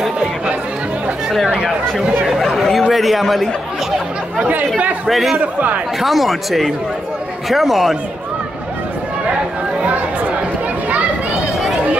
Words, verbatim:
Clearing out children. Are you ready, Emily? Okay, best ready? Out of five. Come on, team. Come on.